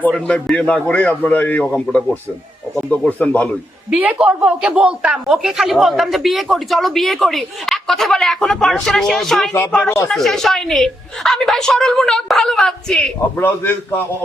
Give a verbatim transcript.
করেন না, বিয়ে না করে আপনারা এই অকামটা করছেন। অকাম তো করছেন ভালোই। বিয়ে করব, ওকে বলতাম, ওকে খালি বলতাম যে বিয়ে করি, চলো বিয়ে করি। এক কথা বলে এখনো পড়াশোনা শেষ হয়নি, পড়াশোনা শেষ হয়নি। আমি ভাই সরল মনে ভালোবাসছি। আপনারা যে